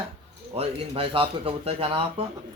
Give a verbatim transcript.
और इन भाई साहब के कबूतर, क्या नाम आपका?